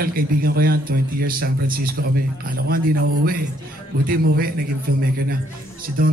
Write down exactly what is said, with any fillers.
Kaibigan ko yan, twenty years San Francisco kami. Akala ko hindi na uuwi. Buti umuwi, naging filmmaker na. Si Don